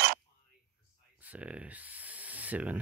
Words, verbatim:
So seven